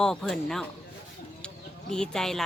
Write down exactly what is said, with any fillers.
พ่อเพิ่นเนาะดีใจหลาย